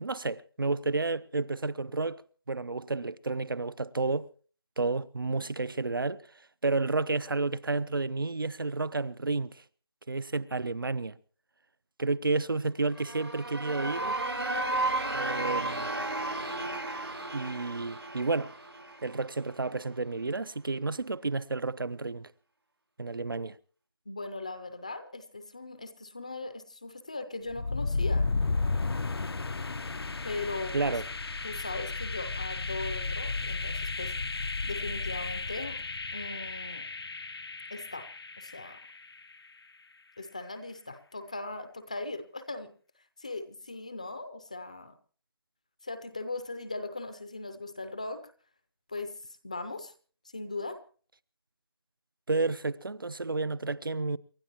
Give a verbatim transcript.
No sé, me gustaría empezar con rock. Bueno, me gusta la electrónica, me gusta todo, todo, música en general, pero el rock es algo que está dentro de mí y es el Rock am Ring, que es en Alemania. Creo que es un festival que siempre he querido ir. em, y, y bueno, el rock siempre estaba presente en mi vida, así que no sé qué opinas del Rock am Ring en Alemania. Bueno, la verdad, este es un, este es uno de- este es un festival que yo no conocía, pero Claro, pues tú sabes que yo adoro el rock, entonces pues definitivamente mm, está, o sea, está en la lista, toca, toca ir. Sí, sí, ¿no? O sea, si a ti te gusta, si ya lo conoces y nos gusta el rock, pues vamos, sin duda. perfecto, entonces lo voy a anotar aquí en mi